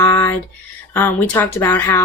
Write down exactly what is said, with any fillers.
God. Um, we talked about how